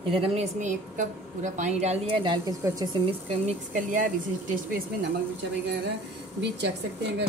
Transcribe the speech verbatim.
इधर हमने इसमें एक कप पूरा पानी डाल दिया, डाल के इसको अच्छे से मिक्स कर मिक्स कर लिया। इसी टेस्ट पे इसमें नमक मिर्चा वगैरह भी चख सकते हैं अगर